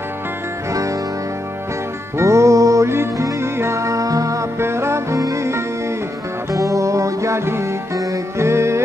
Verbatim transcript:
Πολιτεία περανή από γυαλί και